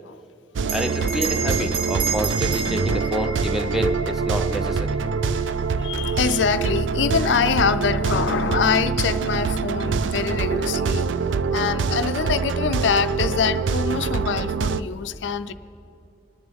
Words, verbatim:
And it creates a habit of constantly checking the phone even when it's not necessary. Exactly. Even I have that problem. I check my phone very rigorously. And another negative impact is that too much mobile phone use can